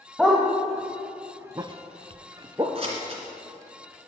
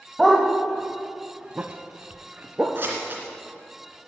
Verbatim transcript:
(no speech)